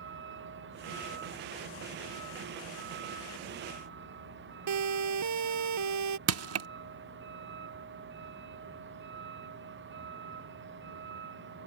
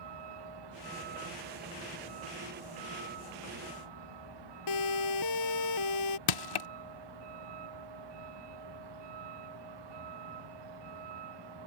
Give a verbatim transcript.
(no speech)